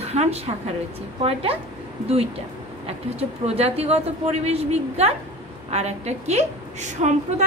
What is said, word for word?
প্রধান শাখা রয়েছে। কয়টা? দুইটা। একটা হচ্ছে প্রজাতিগত পরিবেশ বিজ্ঞান আর একটা কি সম্প্রদায়